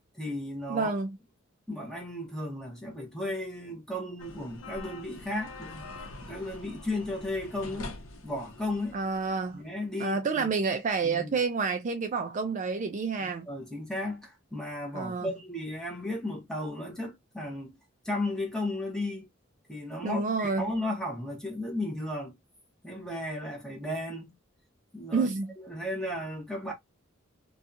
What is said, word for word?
thì nó Vâng. bọn anh thường là sẽ phải thuê công của các đơn vị khác, các đơn vị chuyên cho thuê công ấy, vỏ công ấy. À, Đấy, đi à, tức là mình lại phải ừ. thuê ngoài thêm cái vỏ công đấy để đi hàng. Ờ, chính xác. Mà vỏ à. công thì em biết một tàu nó chất hàng trăm cái công nó đi, thì nó móc kéo nó hỏng là chuyện rất bình thường. Thế về lại phải đèn rồi. Thế là các bạn